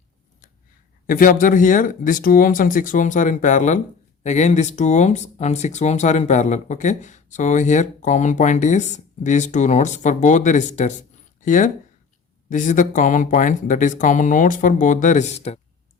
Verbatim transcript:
If you observe here, these two ohms and six ohms are in parallel. Again, these two ohms and six ohms are in parallel. Okay. So here common point is these two nodes for both the resistors. Here, this is the common point, that is common nodes for both the resistors.